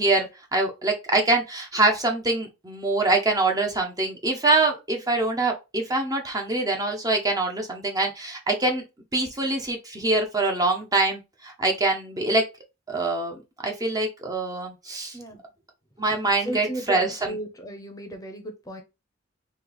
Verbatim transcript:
here I like I can have something more, I can order something. If i if I don't have, if I'm not hungry, then also I can order something, and I can peacefully sit here for a long time. I can be like, uh, I feel like uh, Yeah. my mind Since get you fresh talked some. about, uh, you made a very good point